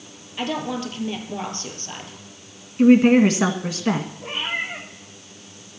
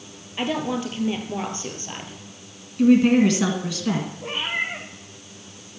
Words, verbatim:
I don't want to commit moral suicide. To repair her self respect.